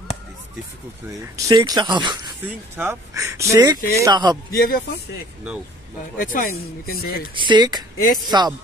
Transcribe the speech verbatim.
It's difficult name. Sheikh Sahab. Sheikh Sahab? Sheikh Sahab. Do you have your phone? Sheikh. No. Uh, it's fine. We can Sheikh. Sheikh Sahab.